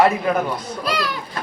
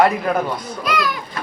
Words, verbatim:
ஆடிட்டு நடக்கும்.